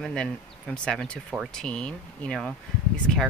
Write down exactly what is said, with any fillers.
and then from seven to fourteen, you know, these characters